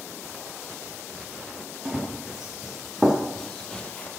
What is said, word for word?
(no speech)